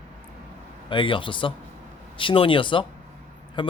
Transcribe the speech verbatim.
아, 얘기 없었어? 신혼이었어? 할머니